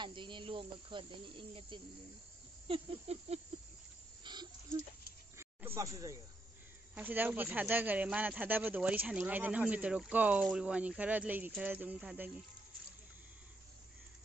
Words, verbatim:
anh tụi này luồng mà khẩn tụi này in cái chuyện Hasi dah kita thada kare mana thada pada wari chane ngai dan hum itu rokau, wani kara lagi kara jum thada ni.